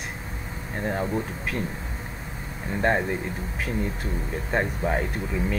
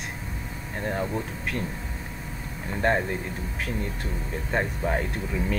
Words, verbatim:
and then I'll go to pin, and that is it. It will pin it to the text bar. It will remain